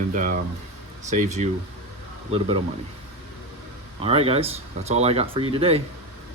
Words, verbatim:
and um, saves you a little bit of money. All right, guys, that's all I got for you today.